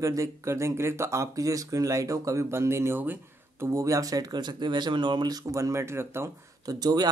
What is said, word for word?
कर दे कर देंगे क्लिक तो आपकी जो स्क्रीन लाइट है वो कभी बंद ही नहीं होगी, तो वो भी आप सेट कर सकते हैं। वैसे मैं नॉर्मली इसको वन मिनट रखता हूँ। तो जो भी